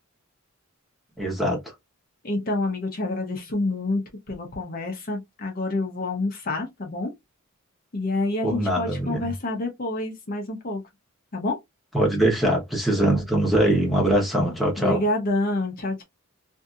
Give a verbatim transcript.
Exato. Então, amigo, eu te agradeço muito pela conversa. Agora eu vou almoçar, tá bom? E aí a Por gente nada, pode amiga. conversar depois mais um pouco, tá bom? Pode deixar. Precisando, estamos aí. Um abração. Tchau, tchau. Obrigadão. Tchau, tchau.